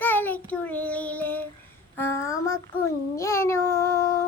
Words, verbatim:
തലയ്ക്കുള്ളിൽ ആമക്കുഞ്ഞനോ